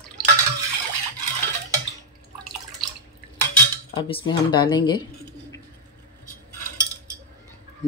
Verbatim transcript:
अब इसमें हम डालेंगे